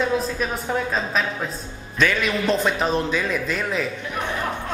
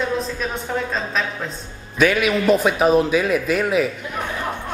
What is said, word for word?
Rosy que no sabe cantar, pues. Dele un bofetadón, dele, dele.